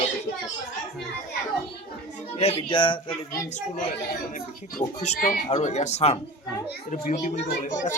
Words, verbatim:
এই বিদ্যা স্কুলৰ বিশেষ বৈশিষ্ট্য আৰু ইয়াৰ চাৰ্ম এইটো বিউটি বুলি ক'ব লাগিব।